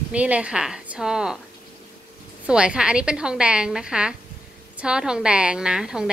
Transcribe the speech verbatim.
นี่เลยค่ะช่อสวยค่ะอันนี้เป็นทองแดงนะคะช่อทองแดงนะทองแดง